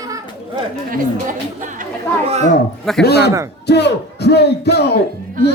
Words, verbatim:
One, two, three, go!